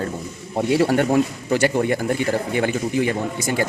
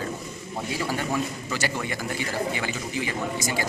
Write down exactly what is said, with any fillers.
और ये जो अंदर बोन प्रोजेक्ट हो रही है अंदर की तरफ, ये वाली जो टूटी हुई है बोन, इसे हम कहते हैं